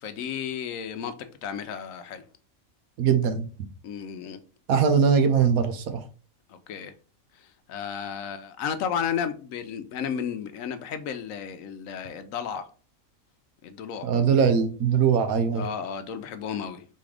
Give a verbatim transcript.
فدي مامتك بتعملها حلو. جدا. مم. احلى من ان انا اجيبها من بره الصراحه. اوكي. آه انا طبعا انا بال... انا من انا بحب ال... ال... الضلع، الضلوع. آه، ضلع الدروع، ايوه. اه اه دول بحبهم قوي.